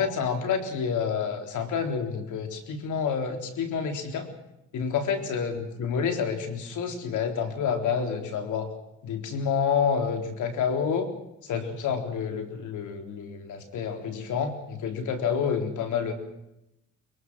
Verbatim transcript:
En fait, c'est un plat qui est, heu, c'est un plat de donc heu, typiquement, heu, typiquement mexicain et donc en fait, heu, donc le mole, ça va être une sauce qui va être un peu à base, heu, tu vas avoir des piments, heu, du cacao, ça tout ça un peu le le le le l'aspect un peu différent, donc heu, du cacao et donc pas mal,